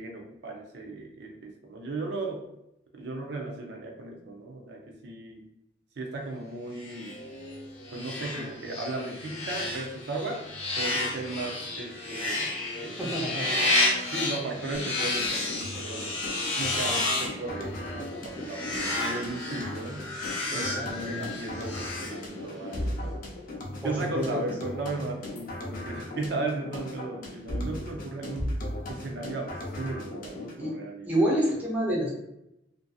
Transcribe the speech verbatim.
me parece eh, eso, ¿no? Yo, yo, lo, yo lo relacionaría con eso, ¿no? O sea, que sí, sí está como muy, pues no sé, que, que habla de tinta versus agua, pero que tiene más, este, sí, no, factores que pueden ser, no sé, ¿qué otra cosa? A ver, cuéntame más. ¿Qué sabes entonces? Igual ese tema de las